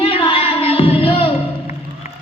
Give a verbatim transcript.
ధన్యవాదములు.